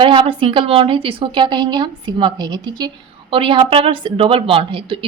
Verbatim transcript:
और यहाँ पर सिंगल बॉन्ड है तो इसको क्या कहेंगे हम, सिग्मा कहेंगे, ठीक है। और यहाँ पर अगर डबल बॉन्ड है तो